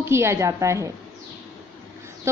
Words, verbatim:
किया जाता है।